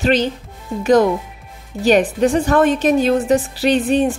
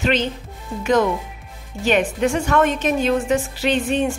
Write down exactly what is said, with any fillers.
three, go. Yes, this is how you can use this crazy